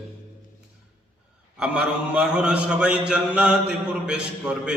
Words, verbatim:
আমার উম্মাহরা সবাই জান্নাতে প্রবেশ করবে।